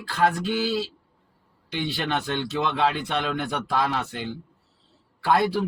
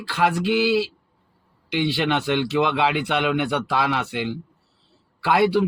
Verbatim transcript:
खाजगी टेन्शन असेल किंवा गाडी चालवण्याचा ताण असेल, काही तुम